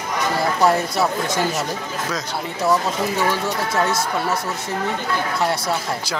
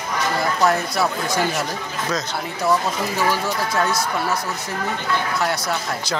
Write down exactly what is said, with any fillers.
पायाचं operation झालं आणि तेव्हापासून जवळजवळ आता चाळीस पन्नास वर्ष मी हाय असा आहे.